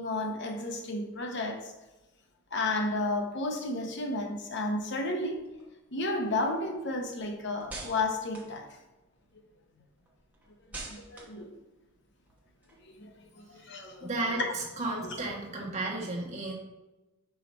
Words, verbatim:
on existing projects and uh, posting achievements, and suddenly your downtime feels like a wasted time. That constant comparison is